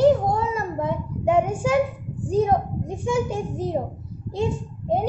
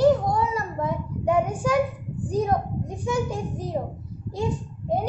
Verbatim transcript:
any whole number, the result zero. Result is zero. If any